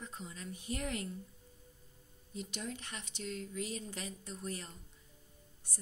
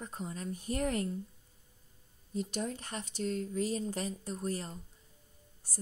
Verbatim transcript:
Capricorn, I'm hearing you don't have to reinvent the wheel.